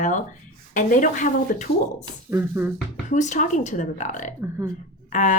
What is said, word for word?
and they don't have all the tools. Mm-hmm. Who's talking to them about it? Mm-hmm. Uh,